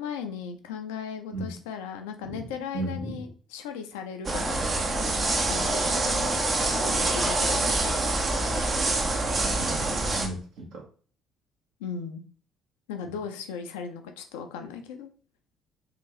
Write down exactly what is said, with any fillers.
前に考え事しうん。たら、なんか寝てるうん。間に処理されるみたいな。初めて聞いた。うん。なんかどう処理されるのかちょっとわかんないけど。